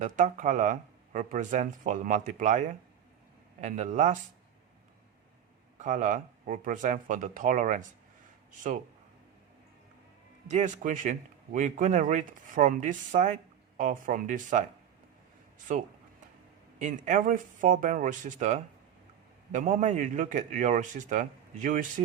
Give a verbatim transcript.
The dark color represents for the multiplier, and the last color represents for the tolerance. So this question, we're going to read from this side or from this side. So in every four band resistor, the moment you look at your resistor, you will see